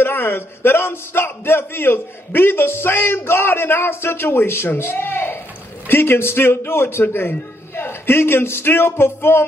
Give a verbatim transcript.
eyes, that unstopped deaf ears, be the same God in our situations. He can still do it today. He can still perform